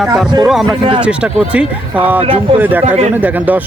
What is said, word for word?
তারপরেও আমরা কিন্তু চেষ্টা করছি জুম করে দেখার জন্য। দেখেন দর্শক